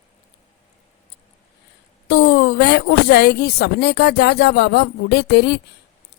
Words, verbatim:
तो वह उठ जाएगी। सबने कहा, जा जा बाबा बूढ़े, तेरी